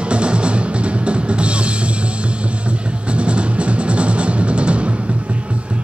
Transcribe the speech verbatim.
(no speech)